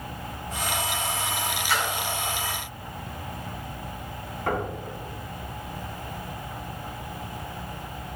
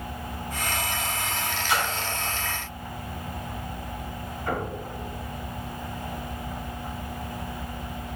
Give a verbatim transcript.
(no speech)